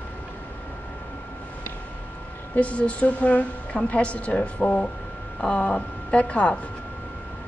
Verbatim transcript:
This is a super capacitor for uh, backup